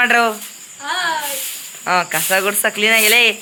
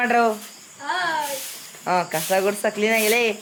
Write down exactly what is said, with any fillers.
ಮಾಡ್ರು. ಹಾ ಕಸ ಗುಡ್ಸ ಕ್ಲೀನ್ ಆಗಿಲ್ಲ.